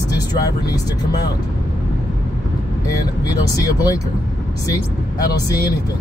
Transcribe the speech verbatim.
this driver needs to come out. And we don't see a blinker. See? I don't see anything.